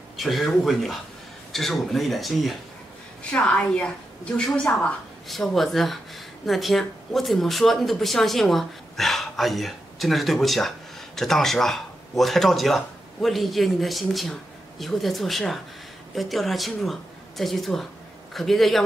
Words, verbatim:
确实是误会你了，这是我们的一点心意。是啊，阿姨，你就收下吧。小伙子，那天我怎么说你都不相信我。哎呀，阿姨，真的是对不起啊，这当时啊我太着急了。我理解你的心情，以后再做事啊要调查清楚再去做，可别再冤枉。